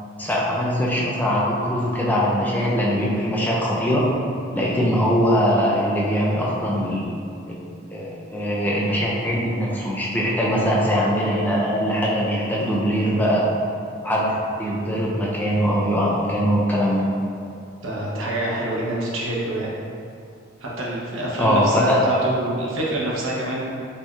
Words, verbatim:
عملت سيرش مثلا على توم كروز وكده على المشاهد، لان بيعمل فيه مشاهد خطيره. لقيت ان هو اللي بيعمل اصلا ال- آه، المشاهد دي بنفسه، مش بيحتاج مثلا زي عندنا هنا اقل حاجه بيحتاج دوبلير بقى، حد يتضرب مكانه او يقع مكانه والكلام ده. ده دي حاجة حلوة جدا تتشهر له يعني. حتى ال- في الأفلام اه نفسها فده بتاعته، الفكرة نفسها كمان